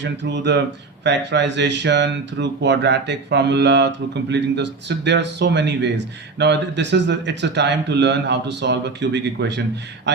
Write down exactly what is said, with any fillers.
through the factorization, through quadratic formula, through completing this. So there are so many ways. Now this is the, it's a time to learn how to solve a cubic equation. I